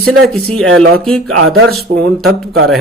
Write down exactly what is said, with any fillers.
किसी न किसी अलौकिक आदर्शपूर्ण तत्व का